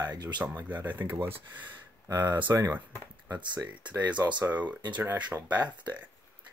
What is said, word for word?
bags or something like that, I think it was. Uh, so anyway, let's see. Today is also International Bath Day.